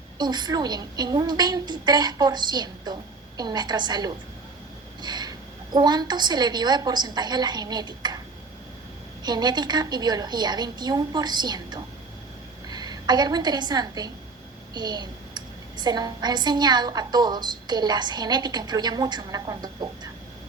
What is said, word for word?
influyen en un veintitrés por ciento en nuestra salud. ¿Cuánto se le dio de porcentaje a la genética? Genética y biología, veintiuno por ciento. Hay algo interesante, eh, se nos ha enseñado a todos que la genética influye mucho en una conducta.